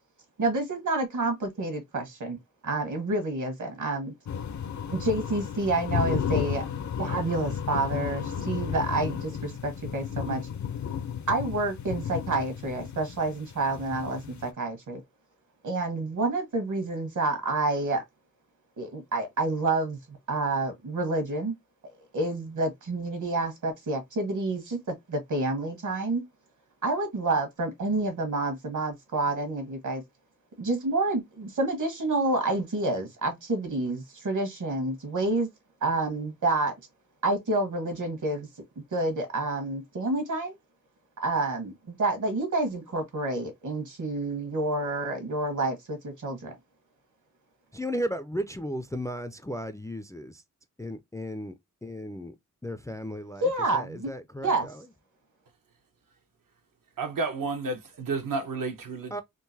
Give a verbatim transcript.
Now, this is not a complicated question. Um, it really isn't. Um, J C C, I know, is a fabulous father. Steve, I just respect you guys so much. I work in psychiatry. I specialize in child and adolescent psychiatry. And one of the reasons that I I, I love uh, religion is the community aspects, the activities, just the, the family time. I would love from any of the mods, the mod squad, any of you guys, just more, some additional ideas, activities, traditions, ways um, that I feel religion gives good um, family time um, that, that you guys incorporate into your, your lives with your children. So you want to hear about rituals the Mod Squad uses in in in their family life? Yeah. Is that, is that correct? Yes. Ali? I've got one that does not relate to religion. Uh,